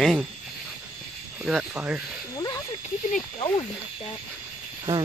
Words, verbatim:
Dang. Look at that fire. I wonder how they're keeping it going like that.